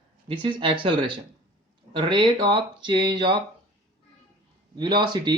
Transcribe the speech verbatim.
This is acceleration. Rate of change of velocity